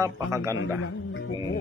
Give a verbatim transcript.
Napakaganda. Kung